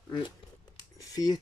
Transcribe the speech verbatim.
feet